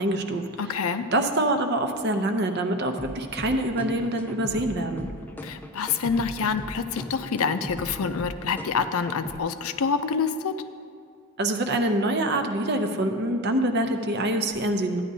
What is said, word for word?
eingestuft. Okay. Das dauert aber oft sehr lange, damit auch wirklich keine Überlebenden übersehen werden. Was, wenn nach Jahren plötzlich doch wieder ein Tier gefunden wird? Bleibt die Art dann als ausgestorben gelistet? Also wird eine neue Art wiedergefunden, dann bewertet die I U C N sie